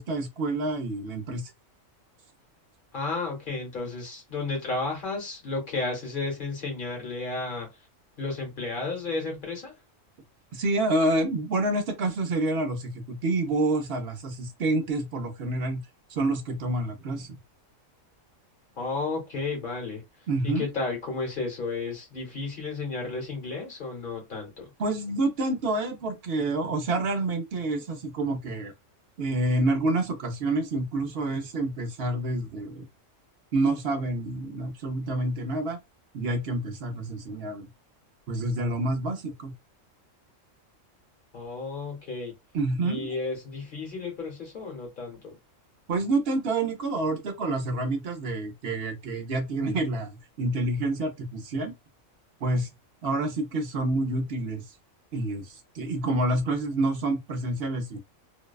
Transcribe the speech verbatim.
esta escuela y la empresa. Ah, ok, entonces donde trabajas, lo que haces es enseñarle a los empleados de esa empresa. Sí, ah, bueno, en este caso serían a los ejecutivos, a las asistentes, por lo general son los que toman la clase. Ok, vale. ¿Y qué Ujú. tal? ¿Cómo es eso? ¿Es difícil enseñarles inglés o no tanto? Pues no tanto, ¿eh? Porque, o sea, realmente es así como que eh, en algunas ocasiones incluso es empezar desde, no saben absolutamente nada y hay que empezarles a enseñar, pues desde lo más básico. Ok. Ujú. ¿Y es difícil el proceso o no tanto? Pues no tanto, ¿eh, Nico? Ahorita con las herramientas de, que, que ya tiene la inteligencia artificial, pues ahora sí que son muy útiles. Y, este, y como las clases no son presenciales,